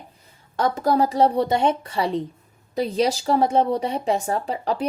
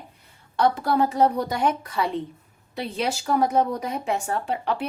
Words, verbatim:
up का मतलब होता है खाली, तो यश का मतलब होता है पैसा, पर अपयश